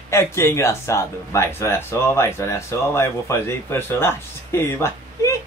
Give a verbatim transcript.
É que é engraçado. Vai, olha só, vai, olha só, vai, eu vou fazer impressionar. Sim, vai.